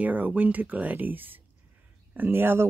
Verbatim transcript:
Here are winter gladdies, and the other